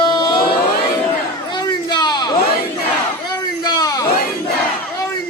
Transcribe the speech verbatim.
Govinda